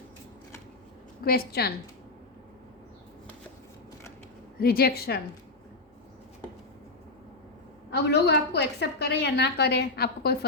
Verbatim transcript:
Question, rejection. अब लोग आपको एक्सेप्ट करे या ना करे आपको कोई